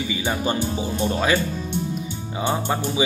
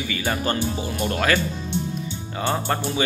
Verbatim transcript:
vỉ là toàn bộ màu đỏ hết. Đó, bát bốn mươi